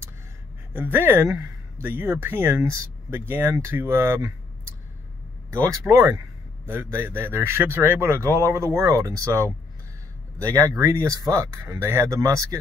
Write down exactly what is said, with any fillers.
And then the Europeans began to um, go exploring. They, they, they, their ships are able to go all over the world, and so they got greedy as fuck, and they had the musket.